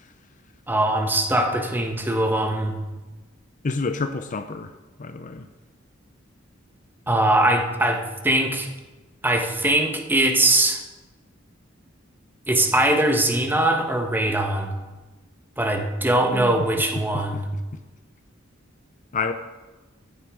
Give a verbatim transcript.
Oh, I'm stuck between two of them. This is a triple stumper, by the way. Uh, I I think I think it's it's either Xenon or Radon, but I don't know which one. I